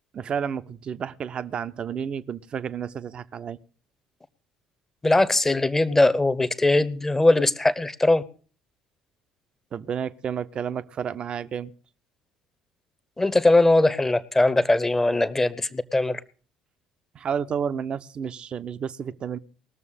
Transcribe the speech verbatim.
انا فعلا ما كنتش بحكي لحد عن تمريني، كنت فاكر الناس هتضحك عليا. بالعكس، اللي بيبدأ وبيجتهد هو اللي بيستحق الاحترام. ربنا يكرمك، كلامك فرق معايا جامد. وانت كمان واضح انك عندك عزيمة وانك جاد في اللي بتعمله. بحاول اطور من نفسي، مش مش بس في التمرين.